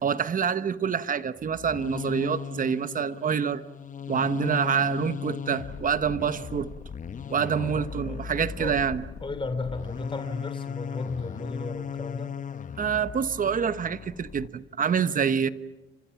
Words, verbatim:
هو التحليل العددي لكل حاجة، في مثلا نظريات زي مثلا أويلر، وعندنا ع- رون كوتا وآدم باشفورد وآدم مولتون وحاجات كده يعني. اويلر ده خدته ده طالع من الفيرس والبود موديلر والكلام ده. آه بص، هو أويلر في حاجات كتير جدا، عامل زي